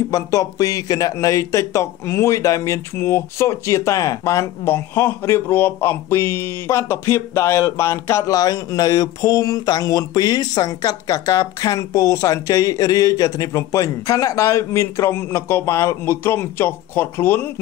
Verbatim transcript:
បន្ទាប់ពីគណនី TikTok មួយដែលមានឈ្មោះសុជាតាបានបង្ហោះរៀបរាប់អំពីបាតុភិបដែលបានកើតឡើងនៅភូមិតាងួនពីរសង្កាត់កាកាបខណ្ឌពោធិ៍សែនជ័យរាជធានីភ្នំពេញខណៈដែលមានក្រុមនគរបាលមួយក្រុមចុះឃាត់ខ្លួន